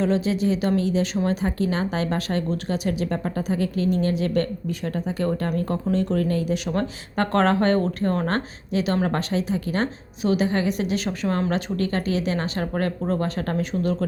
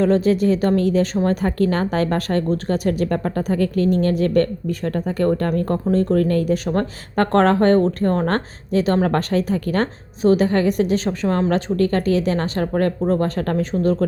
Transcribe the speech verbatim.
হলো যে যেহেতু আমি ঈদের সময় থাকি না, তাই বাসায় গোছগাছের যে ব্যাপারটা থাকে, ক্লিনিংয়ের যে বিষয়টা থাকে, ওটা আমি কখনোই করি না ঈদের সময়, বা করা হয়ে উঠেও না, যেহেতু আমরা বাসায় থাকি না। সো দেখা গেছে যে সবসময় আমরা ছুটি কাটিয়ে দেন আসার পরে পুরো বাসাটা আমি সুন্দর করে